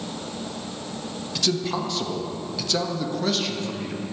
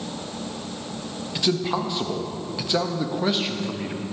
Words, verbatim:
It's impossible. It's out of the question for me to